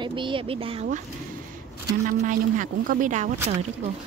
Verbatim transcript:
Đây bí bí đào á. Năm nay Nhung Hà cũng có bí đào hết trời đó chứ bộ.